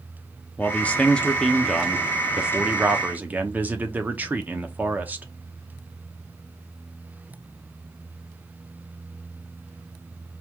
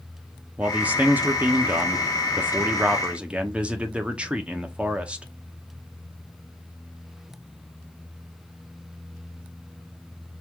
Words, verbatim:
While these things were being done, the forty robbers again visited their retreat in the forest.